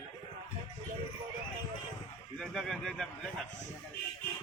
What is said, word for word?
Design dah kan, design dah, design dah.